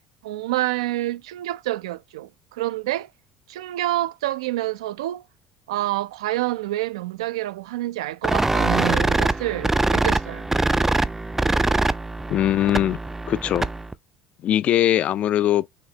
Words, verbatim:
정말 충격적이었죠. 그런데 충격적이면서도 아 과연 왜 명작이라고 하는지 알 것 같은 것을 느꼈어요. 음 그쵸. 이게 아무래도